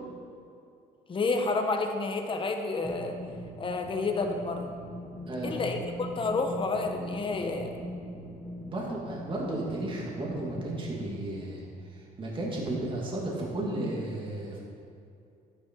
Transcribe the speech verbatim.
ليه؟ حرام عليك نهايتها غير آه، آه، جيدة بالمرة. إلا آه إني كنت هروح وأغير النهاية يعني. برضه برضه الجريش برضه ما كانش بي ما كانش بيبقى صادق في كل